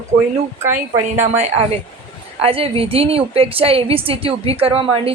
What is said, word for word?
કોઈનું કાંઈ પરિણામ આવે. આજે વિધિની ઉપેક્ષા એવી સ્થિતિ ઊભી કરવા માંડી